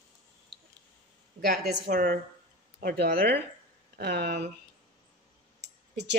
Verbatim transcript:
got this for our daughter. Um,